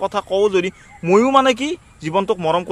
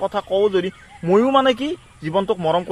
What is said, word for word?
কথা কওঁ যদি ময়ো মানে কি জীৱনটোক মৰম